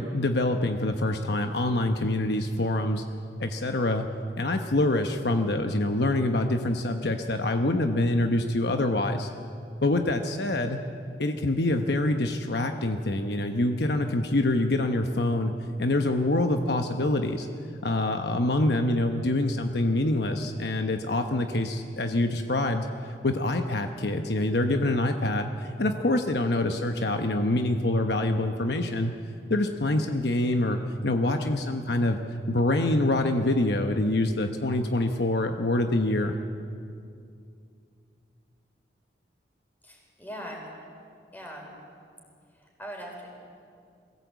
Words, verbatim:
developing for the first time, online communities, forums, et cetera. And I flourished from those, you know, learning about different subjects that I wouldn't have been introduced to otherwise. But with that said, it can be a very distracting thing. You know, you get on a computer, you get on your phone, and there's a world of possibilities. Uh, among them, you know, doing something meaningless. And it's often the case, as you described, with iPad kids. You know, they're given an iPad, and of course they don't know to search out, you know, meaningful or valuable information. They're just playing some game or, you know, watching some kind of brain-rotting video, to use the twenty twenty-four word of the year. Yeah, yeah. I would have to